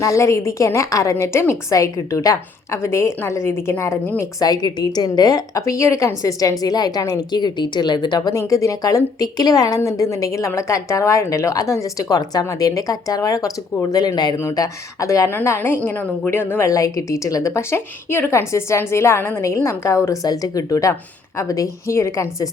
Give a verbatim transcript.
നല്ല രീതിക്ക് തന്നെ അരഞ്ഞിട്ട് മിക്സായി കിട്ടും കേട്ടോ. അപ്പോൾ ഇതേ നല്ല രീതിക്ക് തന്നെ അരഞ്ഞ് മിക്സായി കിട്ടിയിട്ടുണ്ട്. അപ്പോൾ ഈ ഒരു കൺസിസ്റ്റൻസിയിലായിട്ടാണ് എനിക്ക് കിട്ടിയിട്ടുള്ളത് കേട്ടോ. അപ്പോൾ നിങ്ങൾക്ക് ഇതിനേക്കാളും തിക്കിൽ വേണമെന്നുണ്ടെന്നുണ്ടെങ്കിൽ നമ്മൾ കറ്റാർവാഴ ഉണ്ടല്ലോ അതൊന്ന് ജസ്റ്റ് കുറച്ചാൽ മതി. എൻ്റെ കറ്റാർവാഴ കുറച്ച് കൂടുതലുണ്ടായിരുന്നു കേട്ടോ. അത് കാരണം കൊണ്ടാണ് ഇങ്ങനെ ഒന്നും കൂടി ഒന്ന് വെള്ളമായി കിട്ടിയിട്ടുള്ളത്. പക്ഷേ ഈ ഒരു കൺസിസ്റ്റൻസിയിലാണെന്നുണ്ടെങ്കിൽ നമുക്ക് ആ ഒരു റിസൾട്ട് കിട്ടും കേട്ടോ. അപ്പോൾ ദേ ഈ ഒരു കൺസിസ്റ്റൻസി